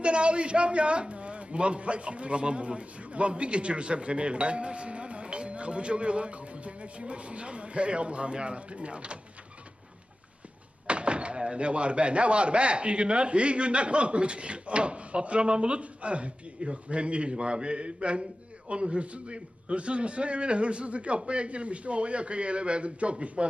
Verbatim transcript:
ağlayacağım ya. Ulan hay Abdurrahman Bulut. Ulan bir geçirirsem seni elime. Kapı çalıyor lan, kapı. Hey Allah'ım yarabbim ya. Ee, ne var be, ne var be? İyi günler. İyi günler. Abdurrahman Bulut. Yok, ben değilim abi. Ben onun hırsızıyım. Hırsız mısın? Evine hırsızlık yapmaya girmiştim ama yakayı ele verdim. Çok pişman.